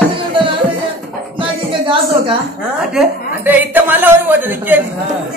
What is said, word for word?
నాకు ఇంకా కాదు అంటే అంటే ఇంత మళ్ళీ పోతుంది ఇంకేంది